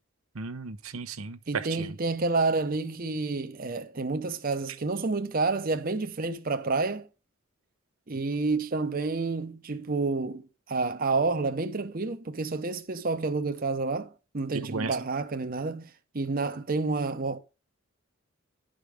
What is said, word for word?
Hum, sim, sim, E tem, pertinho. tem aquela área ali que é, tem muitas casas que não são muito caras e é bem de frente para a praia. E também, tipo, a, a orla é bem tranquila, porque só tem esse pessoal que aluga casa lá. Não tem, Eu tipo, conheço. barraca nem nada. E na, tem uma, uma